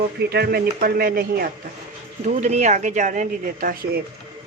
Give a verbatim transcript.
वो फीटर में निपल में नहीं आता, दूध नहीं आगे जाने नहीं देता शेर।